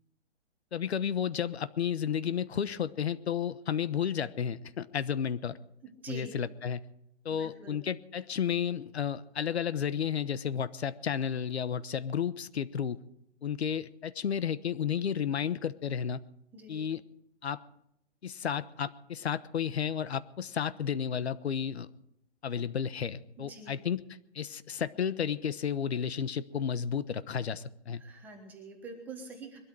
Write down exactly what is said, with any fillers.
कभी-कभी वो जब अपनी ज़िंदगी में खुश होते हैं, तो हमें भूल जाते हैं एज़ अ मेंटर, जी, मुझे ऐसे लगता है। तो बिल्कुल। उनके टच में अ, अलग-अलग ज़रिए हैं, जैसे व्हाट्सएप चैनल या व्हाट्सएप ग्रुप्स के थ्रू, उनके टच में रह के उन्हें ये रिमाइंड करते रहना कि जी, आप इस साथ आपके साथ कोई है और आपको साथ देने वाला कोई अ, अवेलेबल है। तो आई जी। थिंक इस सटल तरीके से वो रिलेशनशिप को मज़बूत रखा जा सकता है। हाँ जी, बिल्कुल सही कहा